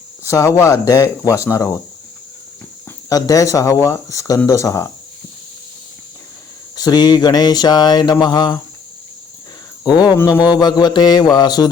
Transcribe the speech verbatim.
सहावा अध्याय वाचणार आहोत. अध्याय सहावा, स्कंद सहा. श्री गणेशाय नमः. ओम नमो भगवते वासुदेवाय.